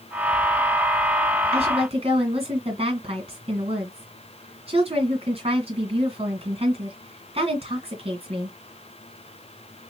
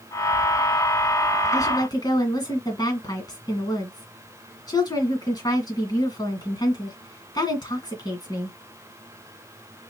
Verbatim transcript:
I should like to go and listen to the bagpipes in the woods. Children who contrive to be beautiful and contented, that intoxicates me.